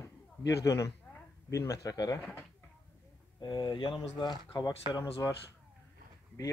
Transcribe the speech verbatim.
bir dönüm bin metrekare. Ee, yanımızda kavak seramız var. Bir